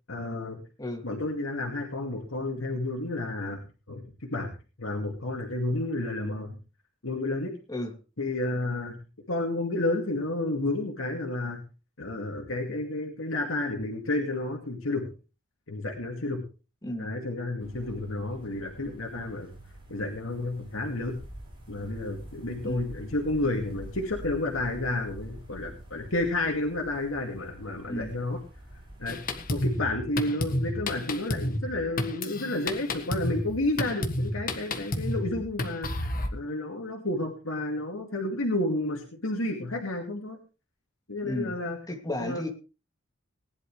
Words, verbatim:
uh, ừ. Bọn tôi đã làm hai con, một con theo hướng là kịch bản và một con là theo hướng là là ngôn ngữ lớn ấy. Ừ. Thì uh, con ngôn ngữ lớn thì nó vướng một cái rằng là uh, cái cái cái cái data để mình train cho nó thì chưa đủ, để mình dạy nó chưa đủ. Ừ. Đấy, thành ra mình chưa dùng được nó bởi vì là cái lượng data mà mình dạy cho nó, nó khá là lớn. Mà bây giờ bên tôi chưa có người để mà trích xuất cái đống data ấy ra, gọi là gọi là kê khai cái đống data ấy ra để mà mà, mà dạy cho nó. Đấy. Còn kịch bản thì nó về cơ bản thì nó lại rất là rất là dễ, chỉ qua là mình có nghĩ ra được những cái cái cái cái nội dung mà uh, nó nó phù hợp và nó theo đúng cái luồng mà tư duy của khách hàng không thôi. Cho nên ừ. là, là kịch bản uh, thì